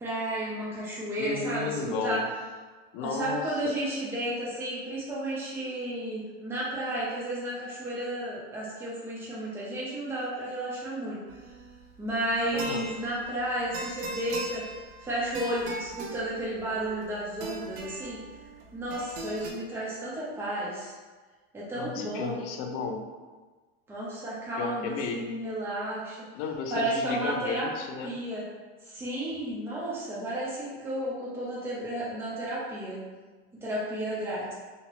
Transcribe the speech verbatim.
praia, uma cachoeira, sabe, Hum, escutar. bom. Sabe quando a Nossa. gente deita, assim, principalmente na praia, que às vezes na cachoeira, as que eu fui tinha muita gente, não dava pra relaxar muito. Aham. Mas na praia, assim, você deita, fecha o olho, fica escutando aquele barulho das ondas, assim. Nossa, isso me traz tanta paz. É tão Nossa, pior que bom. isso é bom. Nossa, Pior que é acalma, mesmo. assim, relaxa. Não, você Parece que é desliga uma a mente, né. terapia. Sim, nossa, parece que eu, que eu tô na, tera- na terapia. Terapia grátis.